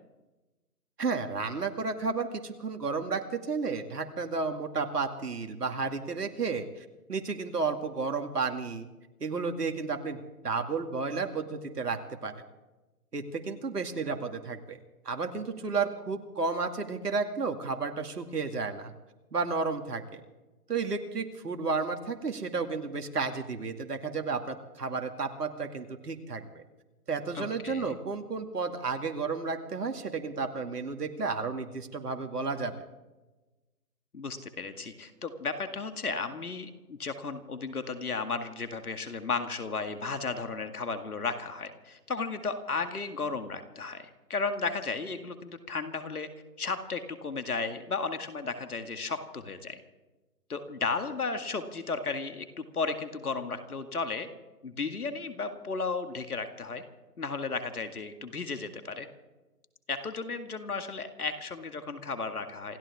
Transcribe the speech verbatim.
হ্যাঁ, রান্না করা খাবার কিছুক্ষণ গরম রাখতে চাইলে ঢাকনা দেওয়া মোটা পাতিল বা হাঁড়িতে রেখে নিচে কিন্তু অল্প গরম পানি এগুলো দিয়ে কিন্তু আপনি ডাবল বয়লার পদ্ধতিতে রাখতে পারেন। এতে কিন্তু বেশ নিরাপদে থাকবে। আবার কিন্তু চুলার খুব কম আঁচে ঢেকে রাখলেও খাবারটা শুকিয়ে যায় না বা নরম থাকে। তো ইলেকট্রিক ফুড ওয়ার্মার থাকলে সেটাও কিন্তু বেশ কাজে দিবে। এতে দেখা যাবে আপনার খাবারের তাপমাত্রা কিন্তু ঠিক থাকবে। তো এতজনের ওকে। জন্য কোন কোন পদ আগে গরম রাখতে হয় সেটা কিন্তু আপনার মেনু দেখলে আরো নির্দিষ্টভাবে বলা যাবে। বুঝতে পেরেছি। তো ব্যাপারটা হচ্ছে আমি যখন অভিজ্ঞতা দিয়ে আমার যেভাবে আসলে মাংস বা এই ভাজা ধরনের খাবারগুলো রাখা হয়, তখন কিন্তু আগে গরম রাখতে হয়। কারণ দেখা যায় এগুলো কিন্তু ঠান্ডা হলে স্বাদটা একটু কমে যায় বা অনেক সময় দেখা যায় যে শক্ত হয়ে যায়। তো ডাল বা সবজি তরকারি একটু পরে কিন্তু গরম রাখলেও চলে। বিরিয়ানি বা পোলাও ঢেকে রাখতে হয়। না হলে দেখা যায় যে একটু ভিজে যেতে পারে। এতজনের জন্য আসলে একসঙ্গে যখন খাবার রাখা হয়